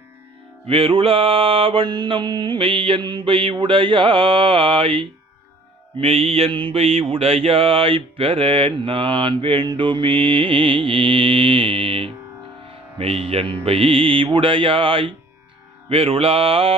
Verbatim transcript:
வெருளாவண்ணம் மெய்யன்பை உடையாய் மெய்யன்பை உடையாய் பெற நான் வேண்டுமே. மெய்யன்பை உடையாய் வெருளா